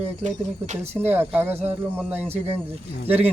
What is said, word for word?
ఎట్లయితే మీకు తెలిసిందే కాగజ్నగర్లో మొన్న ఇన్సిడెంట్ జరిగింది.